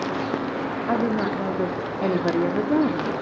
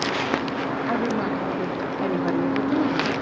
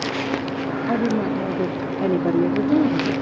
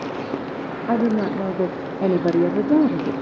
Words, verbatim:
I do not know that anybody ever does.